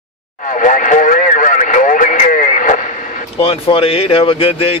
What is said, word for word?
one forty-eight around the Golden Gate. one forty-eight, have a good day.